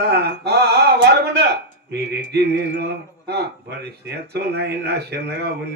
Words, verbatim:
వాడకుండా మీ రెడ్డి నేను వాడి స్నేహితులు ఆయన చిన్నగా